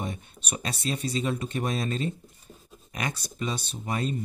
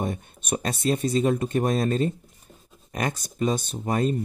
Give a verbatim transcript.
So S C F is equal to के भाई यानी रे x plus y